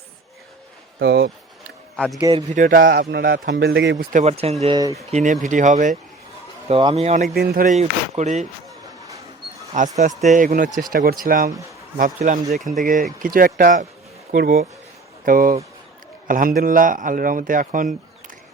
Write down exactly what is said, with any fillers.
তো আজকের ভিডিওটা আপনারা থাম্বনেল দেখেই বুঝতে পারছেন যে কী নিয়ে ভিডিও হবে। তো আমি অনেক দিন ধরে ইউটিউব করি, আস্তে আস্তে এগোনোর চেষ্টা করছিলাম, ভাবছিলাম যে এখান থেকে কিছু একটা করব। তো আলহামদুলিল্লাহ আল্লাহর রহমতে এখন